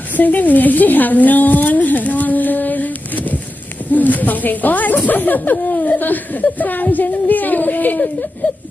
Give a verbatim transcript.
ฉันก็มีที่อยากนอนนอนเลยฟังเพลงก่อนข้างฉันเดียวเลย